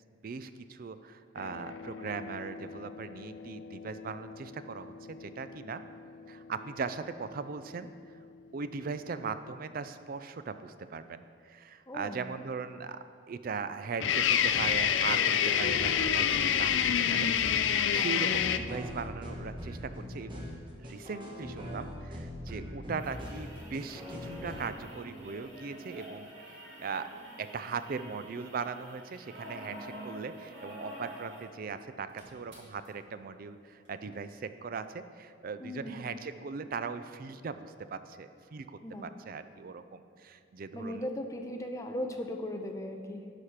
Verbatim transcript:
বেশ কিছু আ programmer, developer নিয়ে একটি ডিভাইস বানানোর চেষ্টা করা হচ্ছে। যেটা কিনা আপনি যার সাথে কথা বলছেন, ওই ডিভাইসটার মাধ্যমে তার স্পর্শটা বুঝতে পারবেন। আ ও! যেমন ধরুন আ এটা হ্যান্ডসেট হতে পারে, হাত হতে পারে বা সেইরকম ডিভাইস বানানোর ওরা চেষ্টা করছে এবং রিসেন্টলি শুনলাম যে ওটা নাকি বেশ কিছুটা কার্যকরী হয়েও গিয়েছে এবং আ একটা হাতের মডিউল বানানো হয়েছে। সেখানে হ্যান্ডশেক করলে এবং অপার প্রান্তে যে আছে তার কাছে ওরকম হাতের একটা মডিউল আ ডিভাইস সেট করা আছে। আ দুই জন হুম। হ্যান্ডশেক করলে তারা ওই ফিলটা বুঝতে পারছে, ফিল করতে বাহ! পারছে আরকি ওরকম। যে মানে ধরুন এটা তো পৃথিবীটাকে আরো ছোট করে দেবে আরকি।